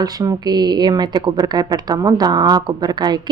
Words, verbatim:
కాల్షియంకి ఏమైతే కొబ్బరికాయ పెడతామో దా ఆ కొబ్బరికాయకి